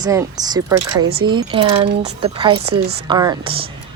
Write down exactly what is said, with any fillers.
isn't super crazy and the prices aren't